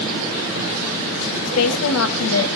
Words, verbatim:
Space will not commit.